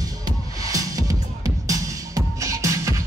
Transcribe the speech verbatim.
(no speech)